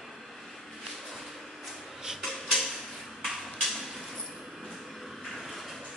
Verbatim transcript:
(no speech)